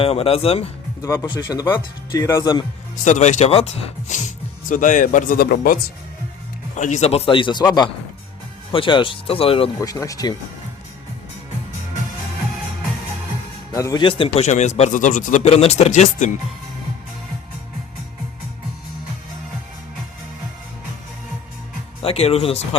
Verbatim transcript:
Mają razem dwa po sześćdziesiąt watów, czyli razem sto dwadzieścia watów, co daje bardzo dobrą moc. A lisa mocna, lisa słaba, chociaż to zależy od głośności. Na dwudziestym poziomie jest bardzo dobrze, co dopiero na czterdziestym. Takie różne słuchania.